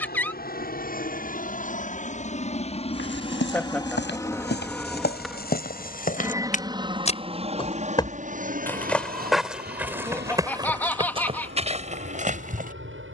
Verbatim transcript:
(no speech)